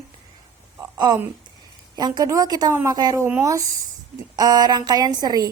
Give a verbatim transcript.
ohm. Yang kedua kita memakai rumus e, rangkaian seri.